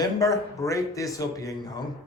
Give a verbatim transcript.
Remember, break this up, Ying Hong.